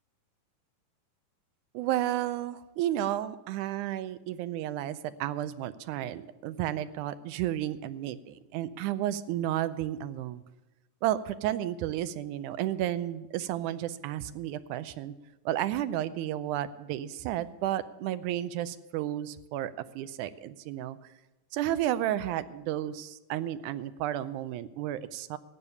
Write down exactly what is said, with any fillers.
Well, you know, I even realized that I was more tired than I thought during a meeting, and I was nodding along, well, pretending to listen, you know, and then someone just asked me a question. Well, I had no idea what they said, but my brain just froze for a few seconds, you know. So, have you ever had those, I mean, an important moment where exhaustion